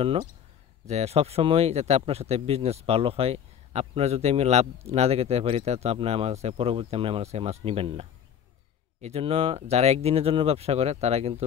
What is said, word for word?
জন্য যে সব সময় যাতে আপনার সাথে বিজনেস ভালো হয়। আপনার যদি আমি লাভ না দেখাতে পারি তা তো আপনার আমার কাছে পরবর্তী আপনি আমার কাছে মাছ নেবেন না। এই জন্য যারা একদিনের জন্য ব্যবসা করে তারা কিন্তু